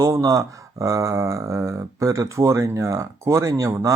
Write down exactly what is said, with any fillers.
стосовно е, перетворення коренів на